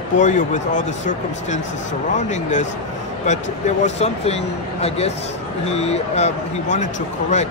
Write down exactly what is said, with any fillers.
bore you with all the circumstances surrounding this, but there was something, I guess, he um, he wanted to correct.